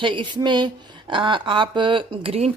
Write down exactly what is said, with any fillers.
इसमें आप ग्रीन